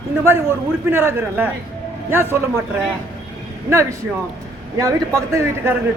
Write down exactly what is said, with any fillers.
இந்த மாதிரி ஒரு உறுப்பினராக இருக்கிறேன்ல, ஏன் சொல்ல மாட்டேற? என்ன விஷயம்? என் வீட்டு பக்கத்து வீட்டுக்காரங்க